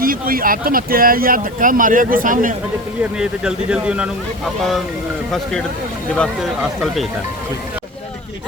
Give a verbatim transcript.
ਕੀ ਕੋਈ ਆਤਮ ਹੱਤਿਆ ਹੈ ਜਾਂ ਧੱਕਾ ਮਾਰਿਆ ਕੋਈ ਸਾਹਮਣੇ ਅਜੇ ਕਲੀਅਰ ਨਹੀਂ ਤੇ ਜਲਦੀ ਜਲਦੀ ਉਹਨਾਂ ਨੂੰ ਆਪਾਂ ਫਸਟ ਏਡ ਦੇ ਵਾਸਤੇ ਹਸਪਤਾਲ ਭੇਜਦਾ।